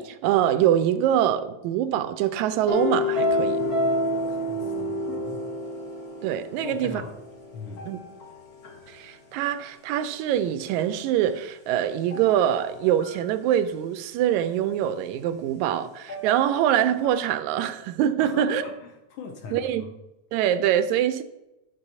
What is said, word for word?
呃，有一个古堡叫卡萨罗马，还可以。对，那个地方，嗯，它它是以前是呃一个有钱的贵族私人拥有的一个古堡，然后后来它破产了，破产了。所以对对，所以现